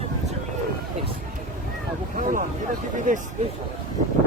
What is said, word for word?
です。あ、僕、はい、